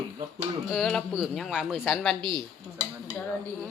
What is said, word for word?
เออเราปลื้มยังว่ามือสันวันดีสันวันดี